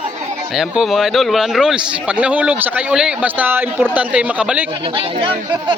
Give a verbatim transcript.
Ayan po mga idol, walang rules. Pag nahulog, sakay uli. Basta importante makabalik.